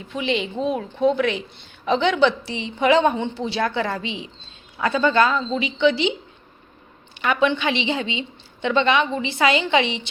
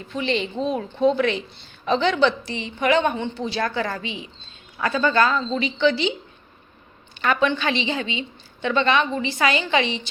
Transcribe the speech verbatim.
फुले, गूळ, खोबरे, अगरबत्ती, फळं वाहून पूजा करावी. आता बघा गुढी कधी आपण खाली घ्यावी तर बघा गुढी सायंकाळी